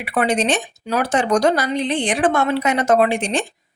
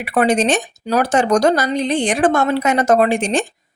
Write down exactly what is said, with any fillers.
ಇಟ್ಕೊಂಡಿದ್ದೀನಿ. ನೋಡ್ತಾ ಇರ್ಬೋದು ನಾನು ಇಲ್ಲಿ ಎರಡು ಮಾವಿನಕಾಯಿನ ತಗೊಂಡಿದ್ದೀನಿ.